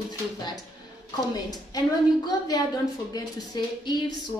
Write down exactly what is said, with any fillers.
through that comment. And when you go there, don't forget to say if so